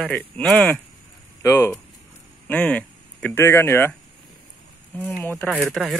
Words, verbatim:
Nah, tuh, nih, gede kan ya? Hmm, mau terakhir-terakhir